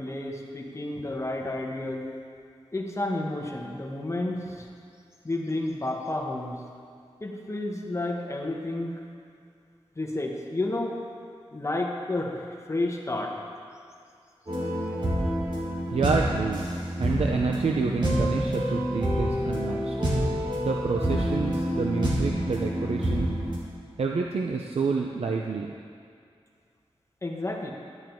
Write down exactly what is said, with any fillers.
May speaking the right ideas. It's an emotion. The moments we bring Papa homes, it feels like everything resets. You know, like a fresh start. Yeah, true. And the energy during Ganesh Chaturthi is unmatched. The processions, the music, the decoration, everything is so lively. Exactly.